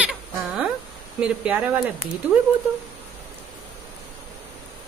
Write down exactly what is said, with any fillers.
हाँ मेरे प्यारे वाले बेटू है वो तो।